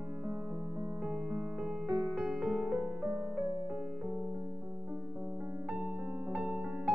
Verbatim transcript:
(no speech)